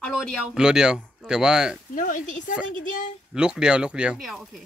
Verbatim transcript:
เอาโลเดียวโลเดียวแต่ว่าลูกเดียวลูกเดียวโอเค